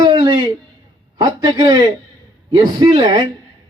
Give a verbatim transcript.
ಹತ್ತು ಎಕರೆ S C land